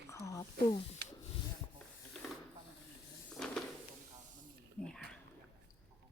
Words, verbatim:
ขอปู่นี่ค่ะ